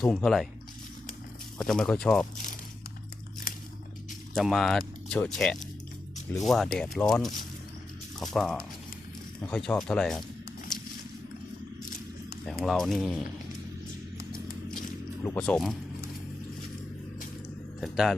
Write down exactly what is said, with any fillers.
ทุ่งเท่าไหร่เขาจะไม่ค่อยชอบจะมาเฉอะแฉะหรือว่าแดดร้อนเขาก็ไม่ค่อยชอบเท่าไหร่ครับแต่ของเรานี่ลูกผสมเซนต้า